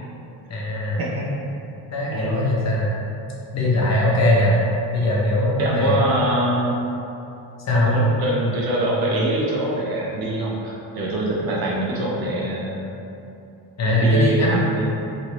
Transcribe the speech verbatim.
À, thế kiểu như sao nè, đi lại ok nha. Bây giờ kiểu Thế ông có kiểu ông sao. có gợi, tôi cho ông gợi ý cái chỗ để đi không, để tôi rất là dành mấy cái chỗ để À, để đi đi á. thăm đi.